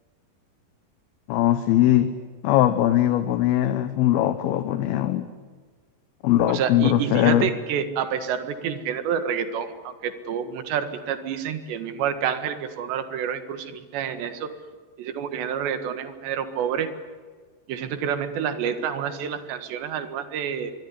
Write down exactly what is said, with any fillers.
No, sí, no, Bad Bunny, Bad Bunny es un loco, Bad Bunny es un, un O loco, sea, un y, y fíjate grosero. que a pesar de que el género de reggaetón, aunque tuvo muchos artistas dicen que el mismo Arcángel, que fue uno de los primeros incursionistas en eso, dice como que el género de reggaetón es un género pobre, yo siento que realmente las letras, aún así, de las canciones, algunas de